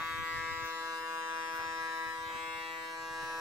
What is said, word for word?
(no speech)